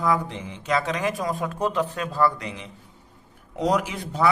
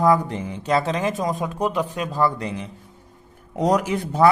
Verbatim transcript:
भाग देंगे। क्या करेंगे? चौंसठ को दस से भाग देंगे और इस भाग